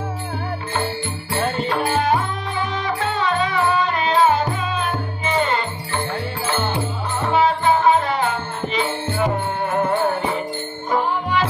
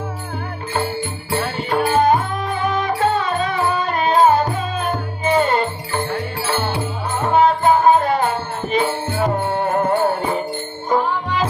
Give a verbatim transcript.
(no speech)